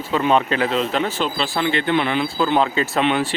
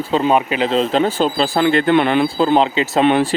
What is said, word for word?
అనంతపూర్ మార్కెట్లో వెళ్తాను. సో ప్రస్తుతానికి అయితే మన అనంతపూర్ మార్కెట్ సంబంధించి